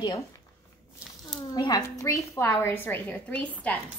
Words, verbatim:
do. We have three flowers right here, three stems.